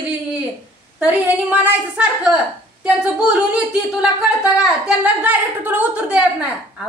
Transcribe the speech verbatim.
तरी ह्यांनी म्हणायचं सारखं त्यांचं बोलून येते तुला कळतं का त्यांना डायरेक्ट तुला उत्तर देत नाही.